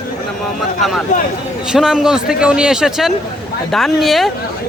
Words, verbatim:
মোহাম্মদ কামাল সুনামগঞ্জ থেকে উনি এসেছেন ধান নিয়ে।